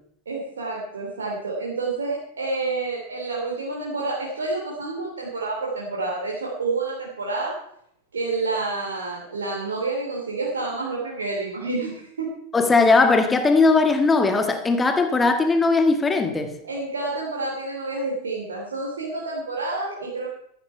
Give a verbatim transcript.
Exacto, exacto. Entonces, eh, en la última temporada, esto ha ido pasando temporada por temporada. De hecho, hubo una temporada que la, la novia que consiguió estaba más loca que él, imagínate. O sea, ya va, pero es que ha tenido varias novias. O sea, en cada temporada tiene novias diferentes. En cada temporada tiene novias distintas. Son cinco temporadas y creo